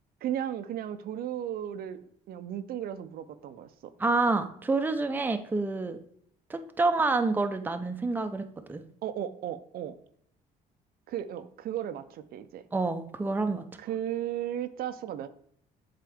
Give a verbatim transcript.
그냥 그냥 조류를 그냥 뭉뚱그려서 물어봤던 거였어. 아, 조류 중에 그 특정한 거를 나는 생각을 했거든. 어, 어, 어, 어. 그, 어, 그거를 맞출게, 이제. 어, 그걸 한번 맞춰봐. 글자 수가 몇?